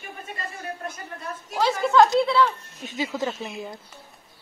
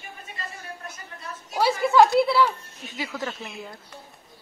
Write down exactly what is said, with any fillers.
और इसके साथ ही जरा इसे खुद रख लेंगे यार।